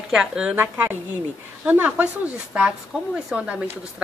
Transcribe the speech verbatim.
Aqui é a Ana Kaline. Ana, quais são os destaques? Como vai ser o andamento dos trabalhos?